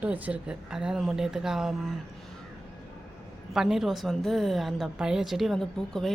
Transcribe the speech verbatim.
வச்சுருக்கு. அதாவது முன்னேற்றுக்கு பன்னீர் ரோஸ் வந்து அந்த பழைய செடி வந்து பூக்கவே